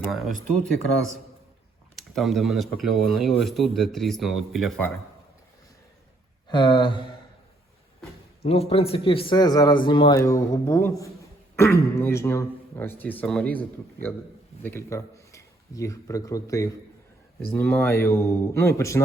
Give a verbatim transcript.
Ось тут якраз, там де в мене шпакльовано, і ось тут, де тріснуло от біля фари. Е, ну, в принципі, все. Зараз знімаю губу нижню. Ось ті саморізи, тут я декілька їх прикрутив. Знімаю, ну і починаю.